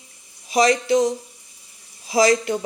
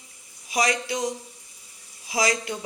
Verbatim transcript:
হয়তো হয়তো